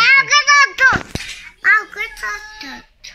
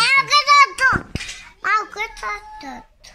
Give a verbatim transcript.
I'll get out. I'll get out.